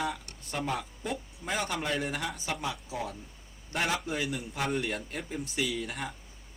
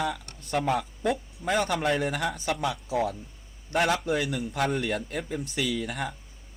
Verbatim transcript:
สมัครปุ๊บไม่ต้องทำอะไรเลยนะฮะสมัครก่อนได้รับเลย หนึ่งพัน เหรียญ เอฟ เอ็ม ซี นะฮะ